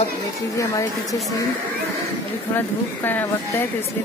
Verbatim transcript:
अब देख लीजिए हमारे पीछे सीन। अभी थोड़ा धूप का वक्त है तो इसलिए